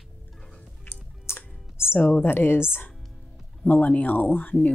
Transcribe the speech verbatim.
So that is Millennial New